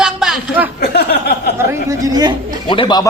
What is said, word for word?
Bang, bang. Ngeri gue jadinya. Udah babak.